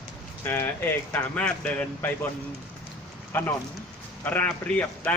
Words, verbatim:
เอกสามารถเดินไปบนถนนราบเรียบได้